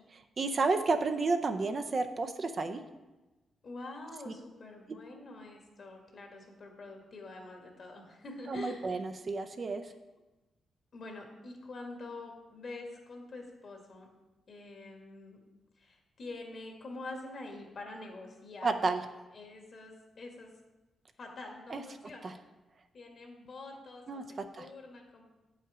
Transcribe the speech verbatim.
Y sabes que he aprendido también a hacer postres ahí. Wow, Sí, súper bueno esto, claro, súper productivo además de todo. son muy buenos, sí, así es. Bueno, y cuando ves con tu esposo, em, tiene, ¿cómo hacen ahí para negociar Fatal, esos, esos, fatal, no es funciona? fatal, Tienen votos no, o es se fatal. turnan, ¿cómo?